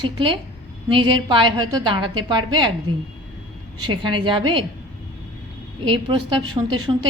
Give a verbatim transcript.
শিখলে নিজের পায়ে হয়তো দাঁড়াতে পারবে একদিন। সেখানে যাবে? এই প্রস্তাব শুনতে শুনতে